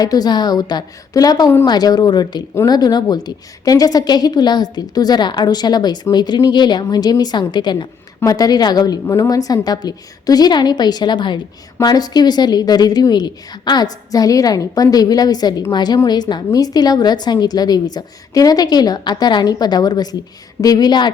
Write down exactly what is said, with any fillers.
तुझा हा अवतार, तुला पाहून माझ्यावर ओरडतील, उनं दुनं बोलतील, त्यांच्या सख्याही तुला हसतील. तू जरा आडोशाला बैस. मैत्रिणी गेल्या म्हणजे मी सांगते त्यांना. म्हातारी रागावली, मनोमन संतापली. तुझी राणी पैशाला भाळली, माणुसकी विसरली, दरिद्री मिळली. आज झाली राणी पण देवीला विसरली. माझ्यामुळेच ना, मीच तिला व्रत सांगितलं देवीचं, तिनं ते केलं, आता राणी पदावर बसली. देवीला